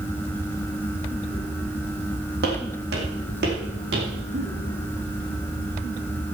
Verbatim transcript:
(no speech)